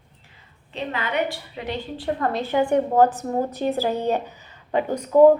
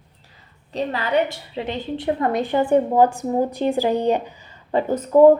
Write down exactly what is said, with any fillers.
कि marriage relationship हमेशा से बहुत स्मूथ चीज़ रही है, बट उसको